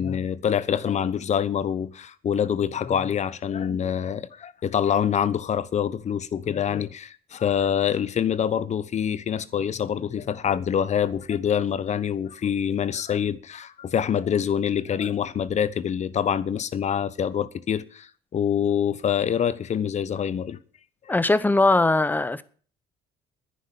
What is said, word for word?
ان طلع في الاخر ما عندوش زهايمر و- وولاده بيضحكوا عليه عشان آه، يطلعوا ان عنده خرف وياخدوا فلوسه وكده يعني. فالفيلم ده برضو في في ناس كويسه، برضو في فتحي عبد الوهاب وفي ضياء المرغني وفي ايمان السيد وفي احمد رزق ونيلي كريم واحمد راتب اللي طبعا بيمثل معاه في ادوار كتير. و- فايه رايك في فيلم زي زهايمر؟ انا شايف ان هو